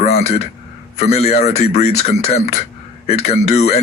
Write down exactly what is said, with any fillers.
Granted, familiarity breeds contempt. It can do anything.